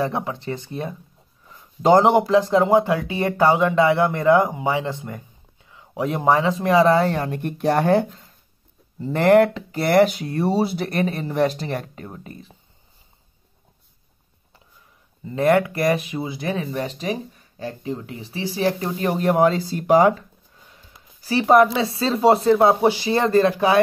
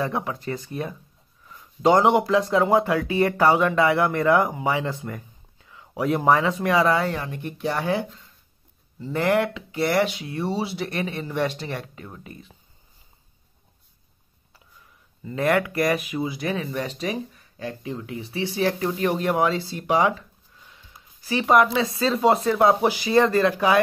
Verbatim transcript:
का परचेज किया, दोनों को प्लस करूंगा थर्टी एट थाउजेंड आएगा मेरा माइनस में, और ये माइनस में आ रहा है, यानी कि क्या है, net cash used in investing activities, net cash used in investing activities. तीसरी एक्टिविटी होगी हमारी सी पार्ट। सी पार्ट में सिर्फ और सिर्फ आपको शेयर दे रखा है